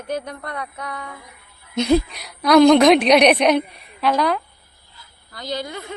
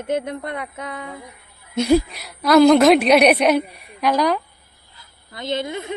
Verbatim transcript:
తెద్దాం పదక్క అమ్మ గొడ్డు కడేసాడు అలా వెళ్ళు